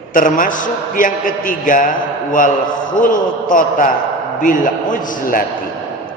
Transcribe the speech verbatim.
Termasuk yang ketiga, wal khultata bil uzlati,